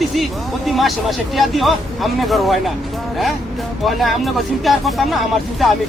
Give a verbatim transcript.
প্রতি মাসে মাসে টিয়া দিও আমনে ঘর হয় না, হ্যাঁ আমনে চিন্তা আর করতাম না, আমার চিন্তা আমি